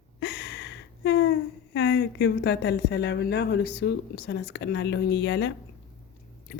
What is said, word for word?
ገብቷታል ሰላምና አሁን እሱ ሰናስቀናለሁኝ እያለ